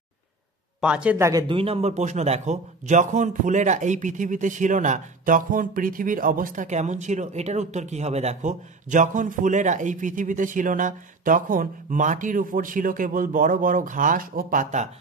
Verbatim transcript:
পাঁচের দাগে দুই নম্বর প্রশ্ন দেখো, যখন ফুলেরা এই পৃথিবীতে ছিল না তখন পৃথিবীর অবস্থা কেমন ছিল? এটার উত্তর কি হবে দেখো, যখন ফুলেরা এই পৃথিবীতে ছিল না তখন মাটির উপর ছিল কেবল বড় বড় ঘাস ও পাতা।